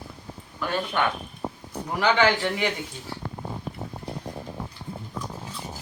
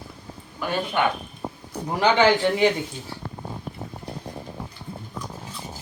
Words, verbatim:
অনেক স্বাদ ভুনা ডালটা নিয়ে দেখি